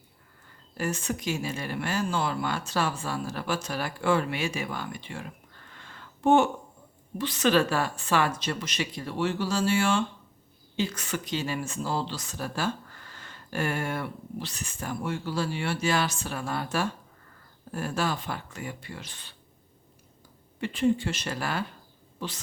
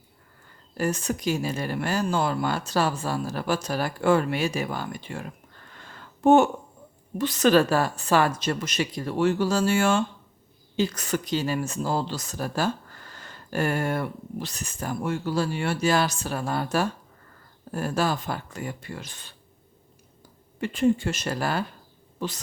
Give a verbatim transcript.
Eee, sık iğnelerimi normal trabzanlara batarak örmeye devam ediyorum. Bu bu sırada sadece bu şekilde uygulanıyor. İlk sık iğnemizin olduğu sırada eee, bu sistem uygulanıyor. Diğer sıralarda eee, daha farklı yapıyoruz. Bütün köşeler bu